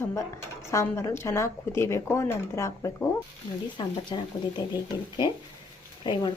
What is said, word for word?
ಸಾಂಬಾರು ಸಾಂಬಾರು ಚೆನ್ನಾಗಿ ಕುದಿಬೇಕು. ನಂತರ ಹಾಕಬೇಕು. ನೋಡಿ ಸಾಂಬಾರು ಚೆನ್ನಾಗಿ ಕುದೀತಾ ಇದೆ. ಈಗ ಇದಕ್ಕೆ ಫ್ರೈ ಮಾಡ್ಕೊ